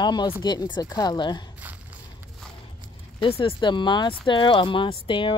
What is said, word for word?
Almost getting to color. This is the Monster or Monstera